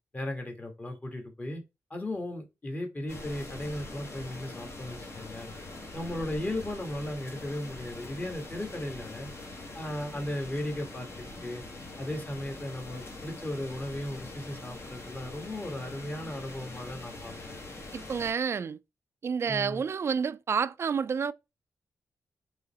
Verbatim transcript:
நேரம் கிடைக்கிறப்பலாம் கூட்டிட்டு போய் அதுவும் இதே பெரிய பெரிய கடைகளுக்கெல்லாம் போய் நின்னு சாப்பிட்டோம்னு வச்சுக்கோங்களேன், நம்மளோட இயல்பா நம்மளால அங்க இருக்கவே முடியாது. இதே அந்த தெருக்கடையில அ அந்த வேடிக்கை பார்த்துக்கிட்டு, அதே சமயத்துல நமக்கு பிடிச்ச ஒரு உணவையும் ருசிச்சு சாப்பிடுறதுலாம் ரொம்ப ஒரு அருமையான அனுபவமா தான் நான் பார்ப்பேன். இப்போங்க இந்த ம். உணவு வந்து பார்த்தா மட்டும் தான்